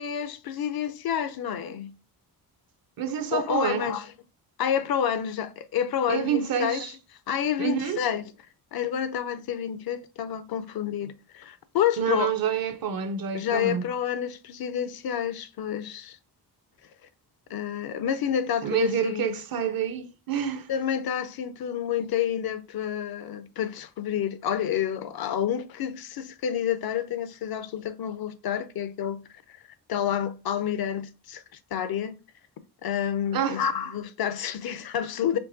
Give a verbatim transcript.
as presidenciais, não é? Mas é só para o ano. Ah, é para o ano já. É para o ano. É vinte e seis. Ah, é vinte e seis. Uhum. Agora estava a dizer vinte e oito, estava a confundir. Pois, não, não, já é para o ano. Já é, já para, é para o ano as presidenciais, pois. Uh, mas ainda está tudo. Também ver assim, o que é que sai daí. Também está assim tudo muito ainda para, para descobrir. Olha, eu, há um que se se candidatar, eu tenho a certeza absoluta que não vou votar, que é aquele tal almirante de secretária. Um, ah. Vou votar de certeza absoluta.